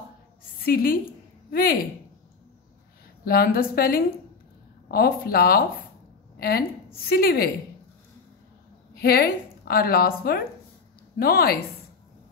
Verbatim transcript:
silly way. Learn the spelling of laugh and silly way. Here is our last word, noise.